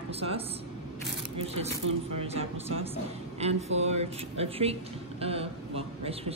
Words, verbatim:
applesauce. Here's his spoon for his applesauce. And for a treat, uh, well, Rice Krispies.